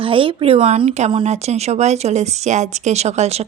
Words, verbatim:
Hi everyone, কেমন আছেন সবাই? চলে এসেছি আজকে সকাল সকাল